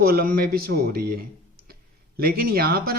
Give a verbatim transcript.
column में भी show हो रही है, लेकिन यहाँ पर